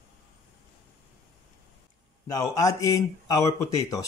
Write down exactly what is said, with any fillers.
Now add in our potatoes.